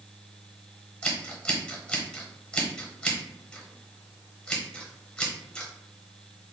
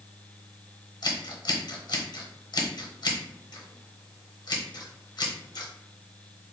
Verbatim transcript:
(no speech)